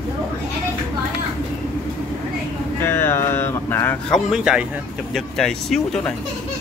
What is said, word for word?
Cái uh, mặt nạ không miếng chày ha, chụp giật chày xíu chỗ này.